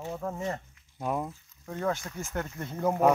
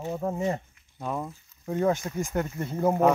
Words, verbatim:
Havadan ne? Ha. Böyle yaşlık istedikleri ilon